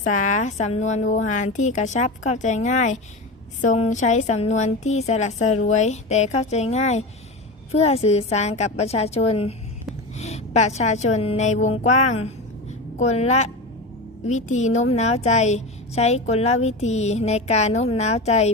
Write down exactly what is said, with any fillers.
ษาสำนวนโวหารที่กระชับเข้าใจง่ายทรงใช้สำนวนที่สละสลวยแต่เข้าใจง่ายเพื่อสื่อสารกับประชาชนประชาชนในวงกว้างกลวิธีโน้มน้าวใจใช้กลวิธีในการโน้มน้าวใจ